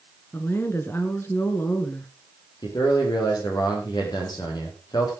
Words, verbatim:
The land is ours no longer. He thoroughly realized the wrong he had done Sonia, felt